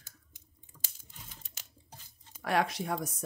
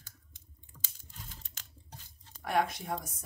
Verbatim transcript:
I actually have a